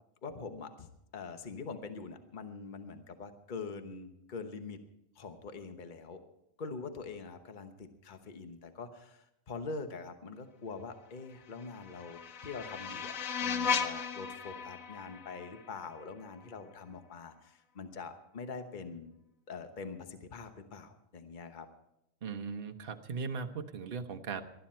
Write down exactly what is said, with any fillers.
ว่าผมอะเอ่อสิ่งที่ผมเป็นอยู่น่ะมันมันเหมือนกับว่าเกินเกินลิมิตของตัวเองไปแล้วก็รู้ว่าตัวเองอะครับกำลังติดกาเฟอีนแต่ก็พอเลิกอะครับมันก็กลัวว่าเอ๊ะแล้วงานเราที่เราทำอยู่อะมันจะลดโฟกัสงานไปหรือเปล่าแล้วงานที่เราทำออกมามันจะไม่ได้เป็นเอ่อเต็มประสิทธิภาพหรือเปล่าอย่างเงี้ยครับอืมครับทีนี้มาพูดถึงเรื่องของการ